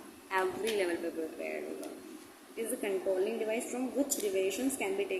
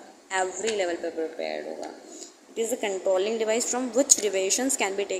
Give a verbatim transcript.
every level पे prepared होगा. It is a controlling device from which deviations can be taken